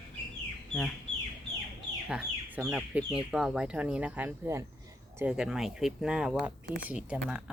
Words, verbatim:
นะค่ะสำหรับคลิปนี้ก็ไว้เท่านี้นะคะเพื่อนเจอกันใหม่คลิปหน้าว่าพี่สิริจะมา